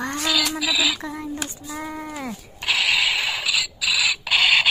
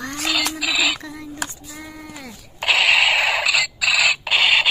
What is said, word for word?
Ay, mana belakang dos lah.